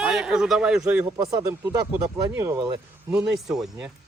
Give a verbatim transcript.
А я кажу, давай вже його посадимо туди, куди планували, ну не сьогодні.